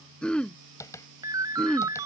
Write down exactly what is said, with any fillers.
Mm. Mm.